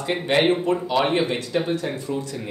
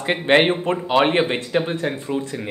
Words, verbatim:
basket where you put all your vegetables and fruits in it.